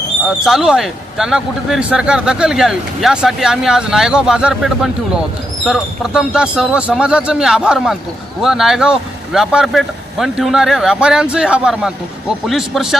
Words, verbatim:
चालू आहे त्यांना कुठेतरी सरकार दखल घ्यावी यासाठी आम्ही आज नायगाव बाजारपेठ बंद ठेवलो आहोत। तर प्रथमतः सर्व समाजाचं मी आभार मानतो व नायगाव व्यापारपेठ बंद ठेवणाऱ्या व्यापाऱ्यांचंही आभार मानतो व पोलीस प्रशासन